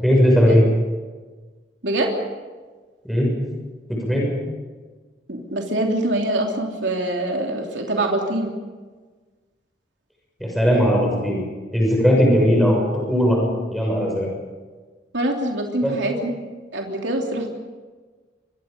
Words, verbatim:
فين كده ثانية؟ بجد. امم كنت فين؟ بس هي دلتا مائية اصلا في في تبع بلطيم. يا سلام على بلطيم، الذكريات الجميلة والطفولة، يا نهار أزرق. ما رحتش بلطيم في بس حياتي قبل كده، بس رحت